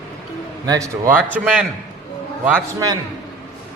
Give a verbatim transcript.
next watchman watchman